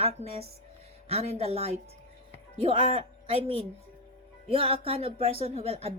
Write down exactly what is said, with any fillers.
darkness and in the light. You are, I mean, you are a kind of person who will